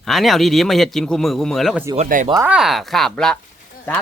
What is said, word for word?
หาแนวดีๆมาเฮ็ดกินคู่มือคู่มือแล้วก็สิอดได้บ่คาบละ